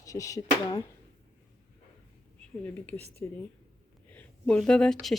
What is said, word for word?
çeşit var. Şöyle bir göstereyim. Burada da çeşit